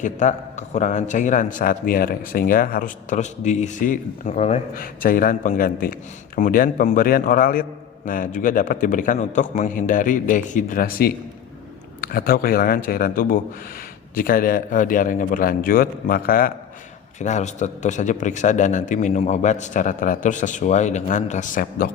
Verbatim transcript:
kita kekurangan cairan saat diare, sehingga harus terus diisi oleh cairan pengganti. Kemudian pemberian oralit, nah juga dapat diberikan untuk menghindari dehidrasi atau kehilangan cairan tubuh. Jika diarenya berlanjut, maka kita harus terus saja periksa dan nanti minum obat secara teratur sesuai dengan resep dokter.